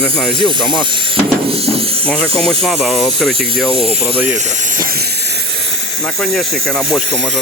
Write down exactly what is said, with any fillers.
Не знаю, Зілка, Макс. Може комусь треба, відкриті к діалогу продається. Наконечники на бочку може